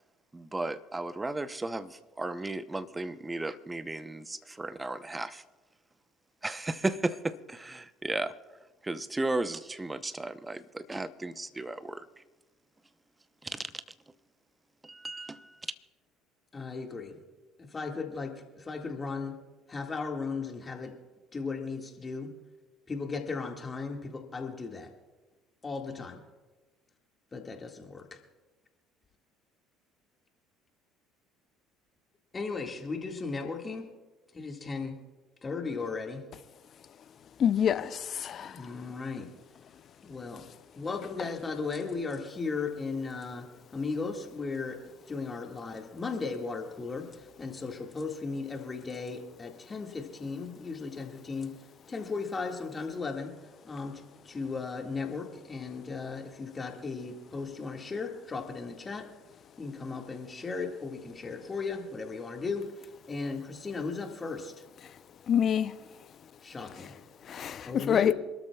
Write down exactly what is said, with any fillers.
but I would rather still have our meet, monthly meetup meetings for an hour and a half. Yeah, because two hours is too much time. I like I have things to do at work. I agree. If I could like, if I could run half-hour rooms and have it do what it needs to do, people get there on time. People, I would do that all the time, but that doesn't work. Anyway, should we do some networking? It is ten thirty already. Yes. All right. Well, welcome guys, by the way. We are here in uh, Amigos. We're doing our live Monday water cooler and social post. We meet every day at ten fifteen, usually ten fifteen, ten forty-five, sometimes eleven, um, to, to uh, network. And uh, if you've got a post you want to share, drop it in the chat. You can come up and share it, or we can share it for you, whatever you want to do. And Christina, who's up first? Me. Shocking. Right.